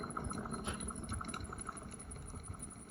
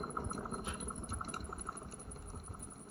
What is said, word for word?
(no speech)